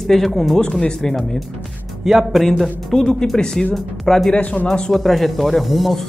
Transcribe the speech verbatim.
esteja conosco nesse treinamento e aprenda tudo o que precisa para direcionar sua trajetória rumo ao sucesso.